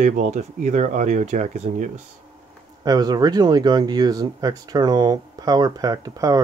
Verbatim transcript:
disabled if either audio jack is in use. I was originally going to use an external power pack to power